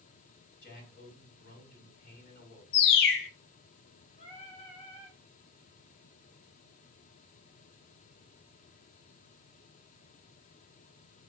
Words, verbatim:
Jack Odin groaned in pain and awoke.